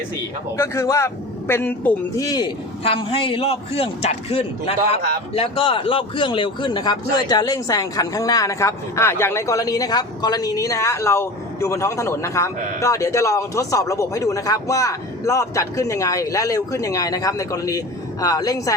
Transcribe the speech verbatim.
สี่ครับผมก็คือว่าเป็นปุ่มที่ทำให้รอบเครื่องจัดขึ้นนะครับแล้วก็รอบเครื่องเร็วขึ้นนะครับเพื่อจะเร่งแซงคันข้างหน้านะครับอ่าอย่างในกรณีนะครับกรณีนี้นะฮะเราอยู่บนท้องถนนนะครับก็เดี๋ยวจะลองทดสอบระบบให้ดูนะครับว่ารอบจัดขึ้นยังไงและเร็วขึ้นยังไงนะครับในกรณีอ่าเร่งแซง